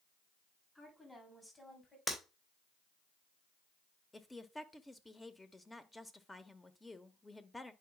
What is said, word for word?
Hardquanone was still in prison. If the effect of his behavior does not justify him with you, we had better